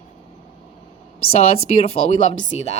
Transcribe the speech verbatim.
So that's beautiful. We love to see that.